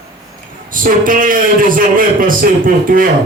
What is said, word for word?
Ce temps est désormais passé pour toi.